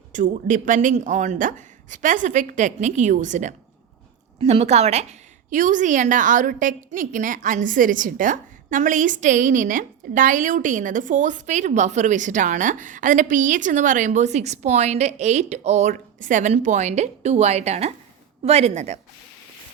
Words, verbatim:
To depending on the specific technique used. നമുക്കവിടെ use ചെയ്യേണ്ട ആ ഒരു ടെക്നിക്കിന് അനുസരിച്ചിട്ട് നമ്മൾ ഈ സ്റ്റെയിനിനെ ഡൈല്യൂട്ട് ചെയ്യുന്നത് ഫോസ്ഫേറ്റ് ബഫർ വെച്ചിട്ടാണ്. അതിൻ്റെ പി എച്ച് എന്ന് പറയുമ്പോൾ six point eight or seven point two ആയിട്ടാണ് വരുന്നത്.